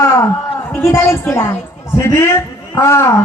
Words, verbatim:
Oh, gita lang sila. Sidit? Oh.